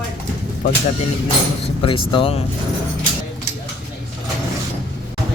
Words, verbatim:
pagkatinig mo sa prestong.